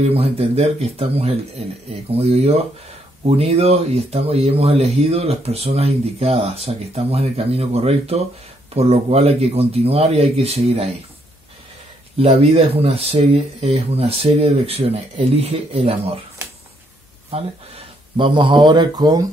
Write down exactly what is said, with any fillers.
Debemos entender que estamos, el, el, eh, como digo yo, unidos y, estamos, y hemos elegido las personas indicadas, o sea que estamos en el camino correcto, por lo cual hay que continuar y hay que seguir ahí. La vida es una serie, es una serie de lecciones, elige el amor. ¿Vale? Vamos ahora con